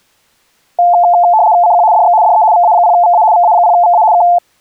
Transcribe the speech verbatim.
(no speech)